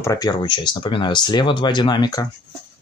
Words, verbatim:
Про первую часть напоминаю: слева два динамика,